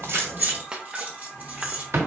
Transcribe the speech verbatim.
(no speech)